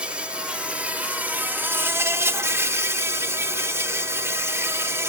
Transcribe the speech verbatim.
(no speech)